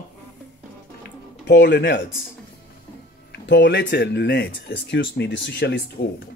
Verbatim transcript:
Paul Lynette, Paulette Lynette, excuse me, the socialist hope.